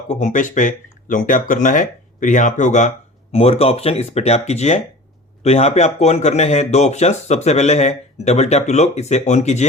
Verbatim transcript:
आपको home page पे long tap करना है, फिर यहाँ पे होगा मोर का ऑप्शन, इस पे टैप कीजिए। तो यहाँ पे आपको ऑन करने हैं दो ऑप्शंस। सबसे पहले है डबल टैप टू लॉक, इसे ऑन कीजिए।